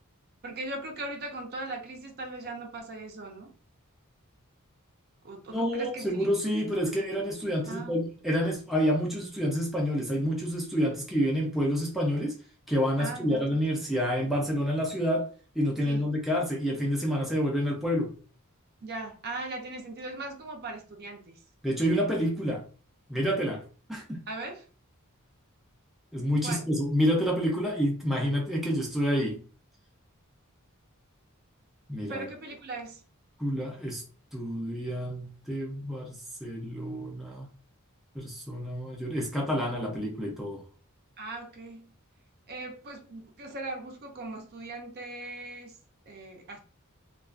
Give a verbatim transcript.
Porque yo creo que ahorita con toda la crisis tal vez ya no pasa eso, ¿no? ¿O, o tú crees No, que seguro sí? sí, pero es que eran estudiantes, Ah, espa- eran, es- había muchos estudiantes españoles, hay muchos estudiantes que viven en pueblos españoles que van a ah, estudiar a ya. la universidad en Barcelona, en la ciudad, y no tienen Sí, dónde quedarse, y el fin de semana se devuelven al pueblo. ya. Ah, ya tiene sentido. Es más como para estudiantes. De hecho, hay una película, míratela, A ver, es muy ¿cuál? chistoso, mírate la película y imagínate que yo estoy ahí. Mira, ¿Pero qué película es? película, estudiante, Barcelona, persona mayor, es catalana la película y todo. Ah, ok. Eh, pues, ¿qué será? Busco como estudiantes. Eh, ah,